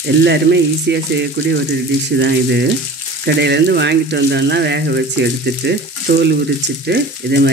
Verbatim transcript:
எல்லாருமே ஈஸியாக செய்யக்கூடிய ஒரு டிஷ்ஷு தான் இது. கடையிலேருந்து வாங்கிட்டு வந்தோன்னா வேக வச்சு எடுத்துகிட்டு தோல் உரிச்சிட்டு இதே மாதிரி